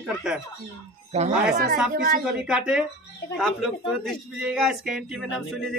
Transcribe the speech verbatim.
करता है। ऐसा सांप किसी को भी काटे आप लोग तो दृष्टि दीजिएगा, इसका एंटी वेनम सुन लीजिएगा।